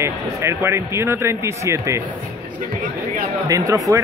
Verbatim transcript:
El cuarenta y uno treinta y siete. Dentro fuera.